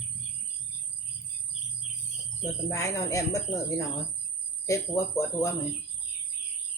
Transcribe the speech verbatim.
ตัวสบายนอนแอมบัดเมื่อพี่น้องเจ็บหัวปวดหัวเหมือน